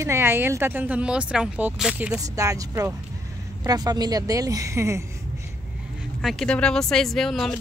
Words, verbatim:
Né? Aí ele tá tentando mostrar um pouco daqui da cidade pro, pra família dele. Aqui dá pra vocês verem o nome